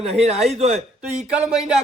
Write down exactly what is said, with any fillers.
નહીં આવી જાય તો ઈકલ મહિના